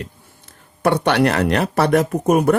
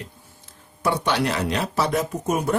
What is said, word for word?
Pertanyaannya, pada pukul berapa